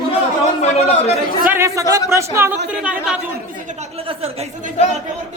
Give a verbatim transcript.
Sir हे सगळं प्रश्न अनुत्तरित आहेत अजून टाकलं का सर?